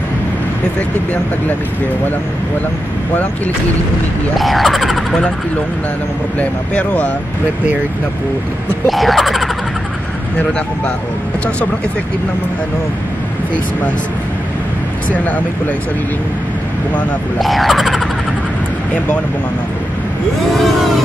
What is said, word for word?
Effective ang taglamig eh. Walang walang walang kilig-kiling umiiyak. Walang kilong na namang problema. Pero ah, prepared na po ito. Meron na akong baon. At saka sobrang effective ng mga ano, face mask. Kasi ang naamoy ko lang yung sariling bunganga ko lang. Ayan ba ako ng bunganga ko?